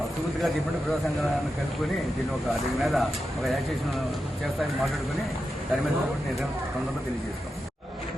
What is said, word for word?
పూర్తిగా డిఫరెంట్ ప్రజా సంఘాలను కలుపుకొని దీన్ని ఒక దీని మీద ఒక యాక్షన్ చేస్తామని మాట్లాడుకుని దాని మీద నిర్ణయం తొందరలో తెలియజేస్తాం.